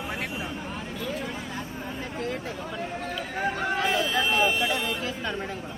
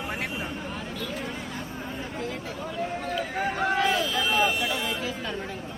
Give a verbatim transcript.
madam కూడా